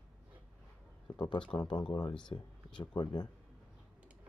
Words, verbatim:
C'est pas parce qu'on n'a pas encore enregistré. Je crois bien.